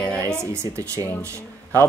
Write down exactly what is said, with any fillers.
Yeah, it's easy to change. How